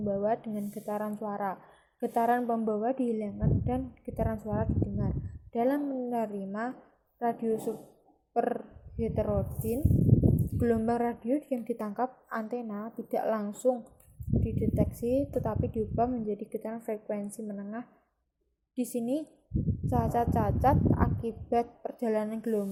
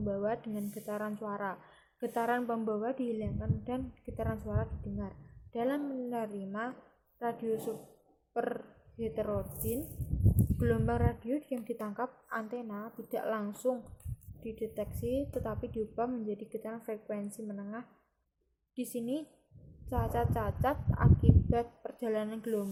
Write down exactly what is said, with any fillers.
Pembawa dengan getaran suara. Getaran pembawa dihilangkan dan getaran suara didengar. Dalam menerima radio super heterogen, gelombang radio yang ditangkap antena tidak langsung dideteksi tetapi diubah menjadi getaran frekuensi menengah. Di sini cacat-cacat akibat perjalanan gelombang